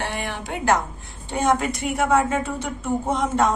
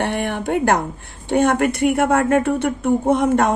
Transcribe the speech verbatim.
है यहाँ पे डाउन, तो यहाँ पे थ्री का पार्टनर टू, तो टू को हम डाउन